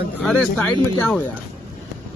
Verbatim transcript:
अरे साइड में क्या हो यार।